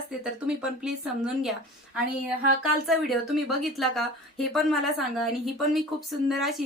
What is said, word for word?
असते तर तुम्ही पण प्लीज समजून घ्या. आणि हा कालचा व्हिडिओ तुम्ही बघितला का हे पण मला सांगा. आणि ही पण मी खूप सुंदर अशी